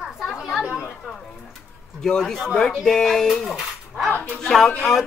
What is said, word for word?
Jody's birthday. Shout out